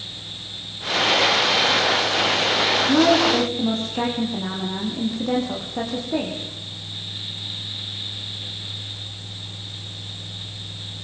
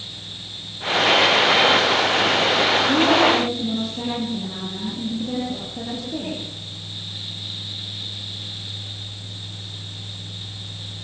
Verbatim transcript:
Nor is the most striking phenomenon incidental to such a state.